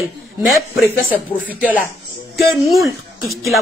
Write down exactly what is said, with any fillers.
Mais elle préfère ces profiteurs-là que nous qui, qui la